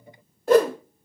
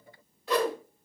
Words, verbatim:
(no speech)